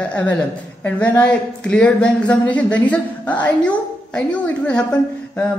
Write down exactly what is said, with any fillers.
M L M. And when I cleared bank examination, then he said, I knew, I knew it will happen. Uh,